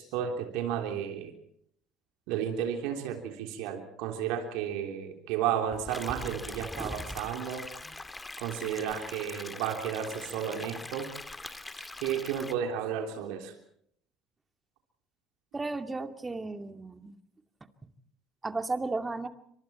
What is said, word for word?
todo este tema de, de la inteligencia artificial? ¿Consideras que, que va a avanzar más de lo que ya está avanzando? ¿Consideras que va a quedarse solo en esto? ¿Qué, qué me puedes hablar sobre eso? Creo yo que a pasar de los años